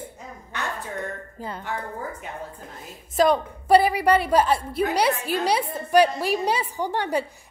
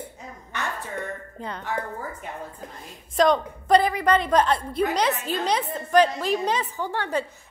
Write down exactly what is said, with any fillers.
um, after yeah. our awards gala tonight. So, but everybody, but uh, you right, missed, you missed, but we missed. Hold on, but